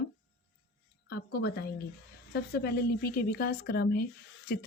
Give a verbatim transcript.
आपको बताएंगे। सबसे पहले लिपि के विकास क्रम है चित्र